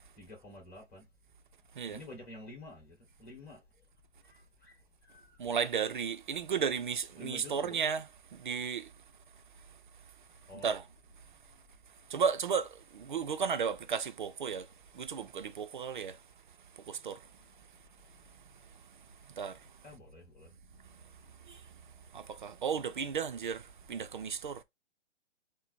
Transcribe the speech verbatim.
tiga koma delapan. Iya. Ini banyak yang lima aja, lima. Mulai dari ini gue dari Mi, Mi Store-nya di oh. Ntar. Coba coba gue gue kan ada aplikasi Poco ya. Gue coba buka di Poco kali ya. Poco Store. Ntar. Ah, boleh, boleh. Apakah? Oh, udah pindah anjir. Pindah ke Mi Store.